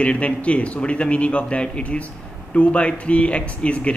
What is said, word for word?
greater than k. So what is the meaning of that? It is two by three x is greater